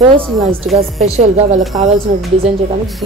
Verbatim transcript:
పర్సనలైజ్డ్గా స్పెషల్గా వాళ్ళకి కావాల్సిన డిజైన్ చేయడానికి